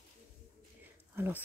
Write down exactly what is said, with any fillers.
Alors